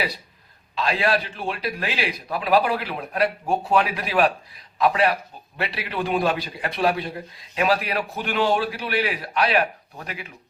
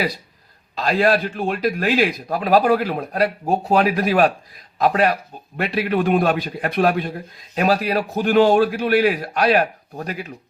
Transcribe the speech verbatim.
IR જેટલું voltage લઈ લે છે તો આપણે વાપરવા કેટલું મળે? અરે ગોખવાની નથી વાત. આપણે બેટરી કેટલું વધુ વધુ આપી શકે, એપ્સુલ આપી શકે, એમાંથી એનો ખુદનો અવરોધ કેટલું લઈ લે છે આઈઆર, તો વધે કેટલું?